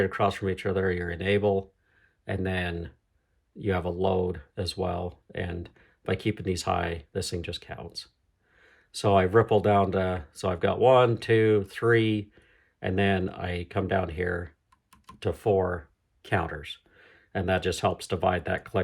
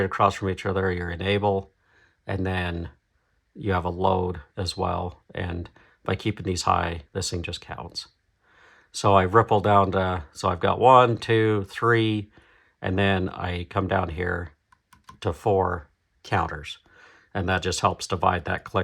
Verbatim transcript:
across from each other, your enable, and then you have a load as well. And by keeping these high, this thing just counts. So I ripple down to, so I've got one, two, three, and then I come down here to four counters. And that just helps divide that click